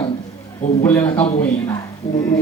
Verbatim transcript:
ผมพูดแล้วก็มวย